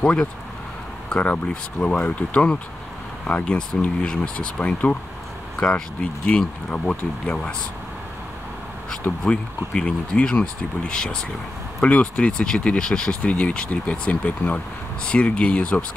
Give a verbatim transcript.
ходят, корабли всплывают и тонут, а агентство недвижимости Spine каждый день работает для вас, чтобы вы купили недвижимость и были счастливы. Плюс тридцать четыре шесть шесть три девять четыре пять семь пять ноль. Сергей Язовский.